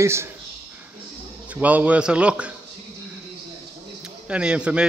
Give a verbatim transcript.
It's well worth a look. Any information